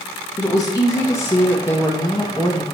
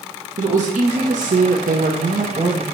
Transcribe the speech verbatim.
It was easy to see that they were not ordinary.